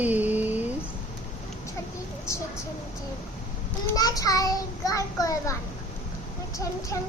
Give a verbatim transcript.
Please.